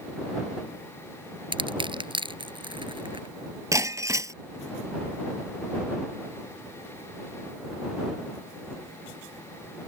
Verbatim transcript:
(no speech)